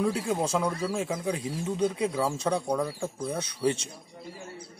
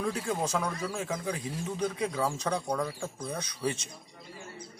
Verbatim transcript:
কমিউনিটিকে বসানোর জন্য এখানকার হিন্দুদেরকে গ্রাম ছাড়া করার একটা প্রয়াস হয়েছে।